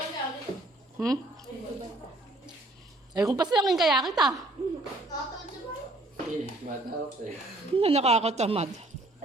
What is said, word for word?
Hmm? Eh, kung pasilangin kaya kita. Hindi, nakakatamad.